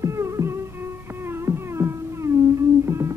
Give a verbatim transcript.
(no speech)